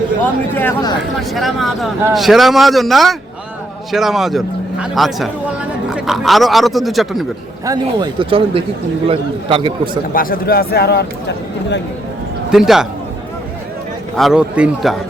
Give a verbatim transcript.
সেরা মহাজন না, সেরা মহাজন। আচ্ছা, আরো আরো তো দু চারটা নেবেন। তো চলেন দেখি কোনগুলো টার্গেট করছেন। বাসা দুটো আছে, আরো তিনটা, আরো তিনটা।